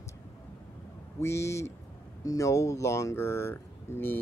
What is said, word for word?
we no longer need